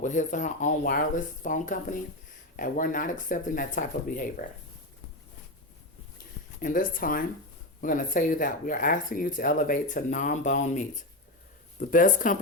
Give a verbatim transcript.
with his or her own wireless phone company, and we're not accepting that type of behavior. In this time, we're going to tell you that we are asking you to elevate to non-bone meat. The best company